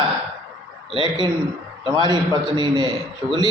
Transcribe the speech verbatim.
लेकिन तुम्हारी पत्नी ने चुगली